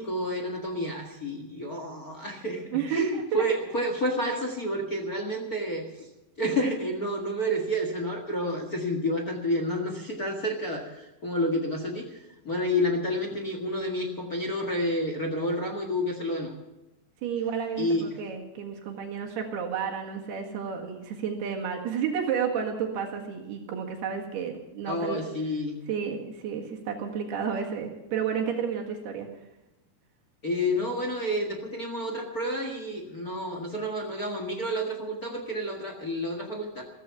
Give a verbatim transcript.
en anatomía, sí, oh. fue, fue, fue falso, sí, porque realmente no, no merecía ese honor, pero se sintió bastante bien, no, no sé si tan cerca como lo que te pasó a ti. Bueno, y lamentablemente uno de mis compañeros re, reprobó el ramo y tuvo que hacerlo de nuevo. Sí, igual a mí me tocó que, que mis compañeros reprobaran, o sea, eso, y se siente mal, se siente feo cuando tú pasas y, y como que sabes que no... Oh, te... sí. Sí, sí, sí está complicado ese, pero bueno, ¿en qué terminó tu historia? Eh, no, bueno, eh, después teníamos otras pruebas y no, nosotros nos íbamos en micro a la otra facultad porque era la otra, la otra facultad.